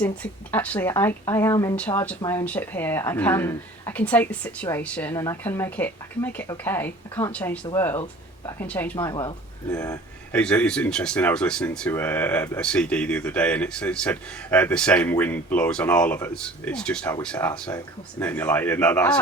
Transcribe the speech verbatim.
into actually I, I am in charge of my own ship here. I can mm. I can take the situation and I can make it I can make it okay. I can't change the world, but I can change my world. Yeah. It's, it's interesting. I was listening to a, a C D the other day, and it, it said uh, the same wind blows on all of us. It's yeah. just how we set our sail. And you're like, and that, that's